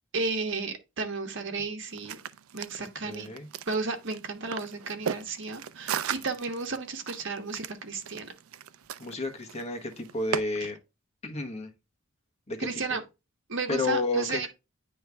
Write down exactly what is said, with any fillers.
Eh, también me gusta Gracie, me gusta Cani, Ok. me gusta, me encanta la voz de Cani García y también me gusta mucho escuchar música cristiana. ¿Música cristiana de qué tipo de... ¿De qué Cristiana, tipo? me gusta, no Pero, ¿qué? sé,